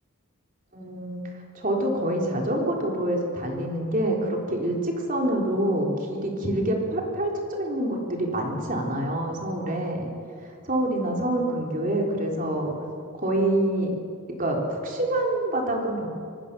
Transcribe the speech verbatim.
음 저도 거의 자전거 도로에서 달리는 게 그렇게 일직선으로 길이 길게 펼 펼쳐져 있는 곳들이 많지 않아요, 서울에. 서울이나 서울 근교에. 그래서 거의 그러니까 푹신한 바닥은